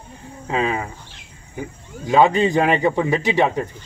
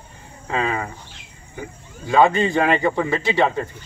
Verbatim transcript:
लादी जाने के ऊपर मिट्टी डालते थे।